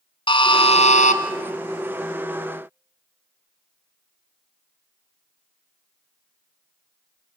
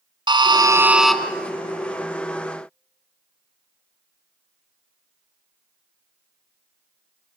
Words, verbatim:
(no speech)